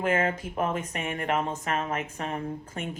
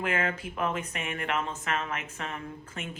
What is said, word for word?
where people always saying it almost sound like some clingy